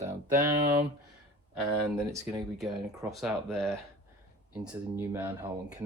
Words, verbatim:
down, down, and then it's going to be going across out there into the new manhole and connect.